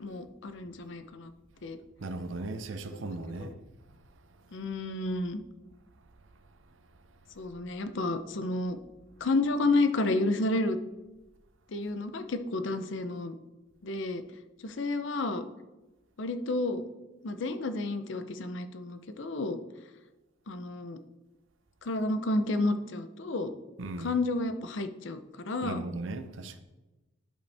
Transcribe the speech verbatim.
もあるんじゃないかなって。なるほどね、生殖本能ね。うーん、そうだね。やっぱその感情がないから許されるっていうのが結構男性ので、女性は割と、まあ、全員が全員ってわけじゃないと思うけど、あの、体の関係持っちゃうと、うん。感情がやっぱ入っちゃうかなるら、ほどね。確か